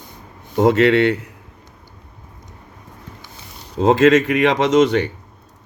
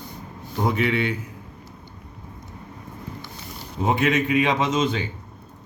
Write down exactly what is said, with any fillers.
વગેરે વગેરે ક્રિયાપદો છે